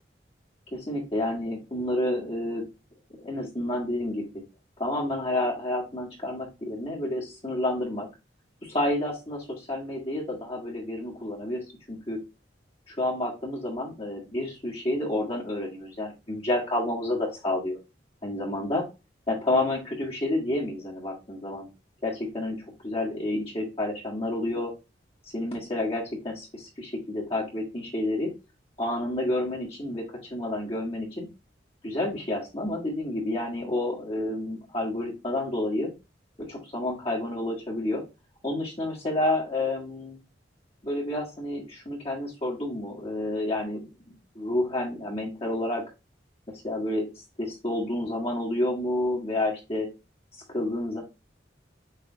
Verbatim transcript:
Kesinlikle, yani, bunları, ııı, en azından dediğim gibi tamamen haya hayatından çıkarmak yerine böyle sınırlandırmak. Bu sayede aslında sosyal medyayı da daha böyle verimli kullanabilirsin. Çünkü şu an baktığımız zaman, eee, bir sürü şeyi de oradan öğreniyoruz. Yani güncel kalmamıza da sağlıyor aynı zamanda. Yani tamamen kötü bir şey de diyemeyiz, hani, baktığın zaman. Gerçekten, hani, çok güzel, eee, içerik paylaşanlar oluyor. Senin mesela gerçekten spesifik şekilde takip ettiğin şeyleri anında görmen için ve kaçırmadan görmen için güzel bir şey aslında ama dediğim gibi, yani, o, emm, algoritmadan dolayı böyle çok zaman kaybına yol açabiliyor. Onun dışında mesela, emm, böyle biraz, hani, şunu kendine sordun mu? Eee, yani, ruhen, ya, mental olarak mesela böyle stresli olduğun zaman oluyor mu veya, işte, sıkıldığın za